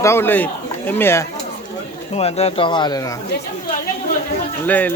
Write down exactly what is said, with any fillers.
đâu lì em mẹ nhưng mà ta cho vào đây nè lì